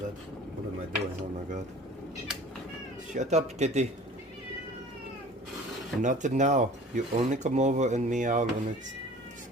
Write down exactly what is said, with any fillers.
What am I doing? Oh my god. Shut up, kitty. Nothing now. You only come over and meow when it's